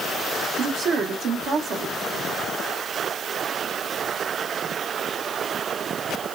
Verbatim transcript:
It's absurd. It's impossible.